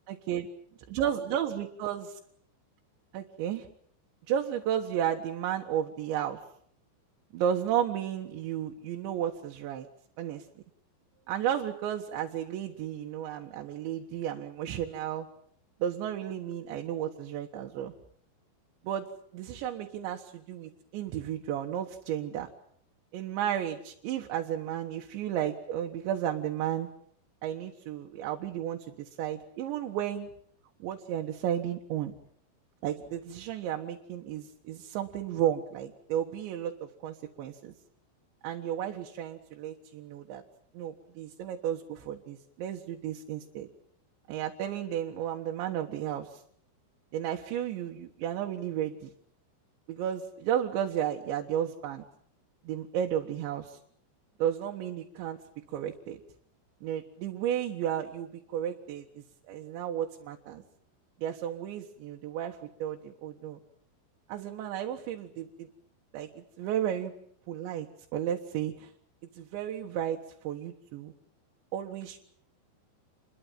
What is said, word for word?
Okay, just just because okay, just because you are the man of the house does not mean you you know what is right, honestly. And just because as a lady, you know, i'm, I'm a lady, I'm emotional, does not really mean I know what is right as well. But decision making has to do with individual, not gender. In marriage, if as a man you feel like, oh, because I'm the man, I need to, I'll be the one to decide, even when what you are deciding on, like the decision you are making is is something wrong, like there will be a lot of consequences, and your wife is trying to let you know that, no, please don't let us go for this, let's do this instead, and you are telling them, oh, I'm the man of the house, then I feel you you, you are not really ready. Because just because you are, you are the husband, the head of the house, does not mean you can't be corrected. You know, the way you are you'll be corrected is, is now what matters. There are some ways, you know, the wife will tell them, oh no. As a man, I even feel the, the, like it's very, very polite, or let's say it's very right for you to always